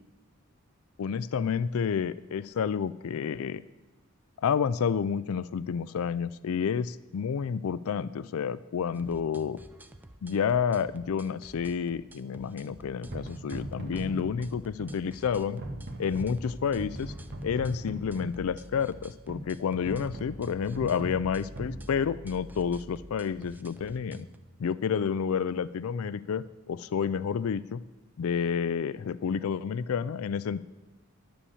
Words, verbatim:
Honestamente, es algo que ha avanzado mucho en los últimos años y es muy importante. O sea, cuando ya yo nací, y me imagino que en el caso suyo también, lo único que se utilizaban en muchos países eran simplemente las cartas, porque cuando yo nací, por ejemplo, había MySpace, pero no todos los países lo tenían. Yo que era de un lugar de Latinoamérica, o soy mejor dicho, de República Dominicana, en ese